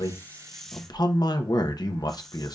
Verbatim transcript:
Upon my word, you must be a